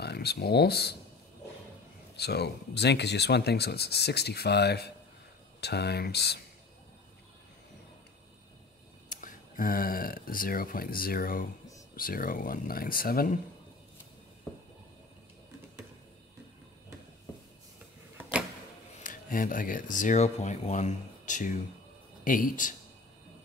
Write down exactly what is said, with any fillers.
times moles. So zinc is just one thing, so it's sixty-five times uh, zero point zero zero one nine seven. And I get zero point one two eight